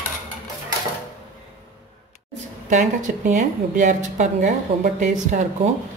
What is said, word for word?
தேங்காய் சட்னியை எப்படி அரைச்சி பாருங்கள், ரொம்ப டேஸ்ட்டாக இருக்கும்.